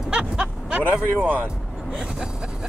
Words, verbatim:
Whatever you want.